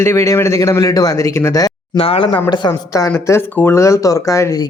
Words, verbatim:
Video എടുത്തിട്ട് മുന്നിലോട്ട് വന്നിരിക്കുന്നത് നാളെ നമ്മുടെ സംസ്ഥാനത്ത് സ്കൂളുകൾ തുറക്കാനിരിക്കും.